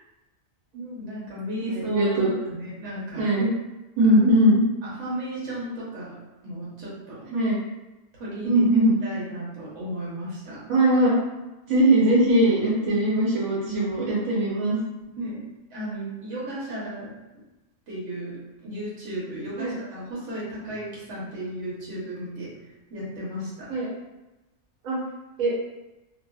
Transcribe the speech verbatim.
うん、なんか瞑想とかよく、ね、なんか、はい。うんあの、うん。アファメーションとかもちょっとね、はい。取り入れてみうんうん。たいなと思いました。ああ、ぜひぜひやってみましょう。私もやってみます。ね、あの、ヨガ者っていう YouTube、ヨガはい。者の細井孝之さんっていう YouTube 見てやってました。はい。あ、え、